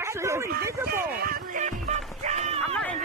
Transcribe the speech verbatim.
Actually, invisible. I'm not invisible.